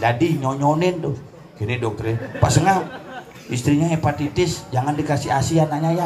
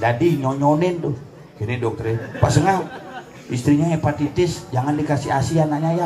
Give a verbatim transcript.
Dadi nyonyonin tuh. Gini dokternya, pas enggak istrinya hepatitis, jangan dikasih ASI anaknya ya.